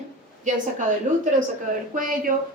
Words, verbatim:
ya han sacado el útero, han sacado el cuello,